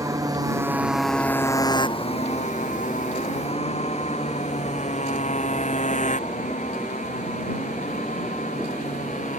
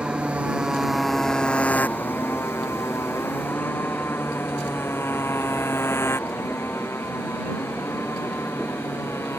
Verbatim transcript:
(no speech)